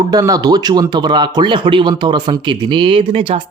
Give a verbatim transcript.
ದುಡ್ಡನ್ನು ದೋಚುವಂಥವರ ಕೊಳ್ಳೆ ಹೊಡೆಯುವಂಥವರ ಸಂಖ್ಯೆ ದಿನೇ ದಿನೇ ಜಾಸ್ತಿ